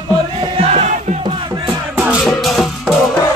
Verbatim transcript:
(no speech)